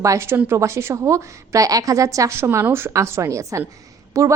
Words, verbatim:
বাইশ জন প্রবাসী সহ প্রায় এক হাজার চারশো মানুষ আশ্রয় নিয়েছেন।